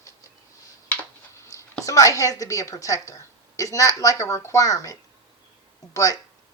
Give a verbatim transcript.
Somebody has to be a protector. It's not like a requirement, but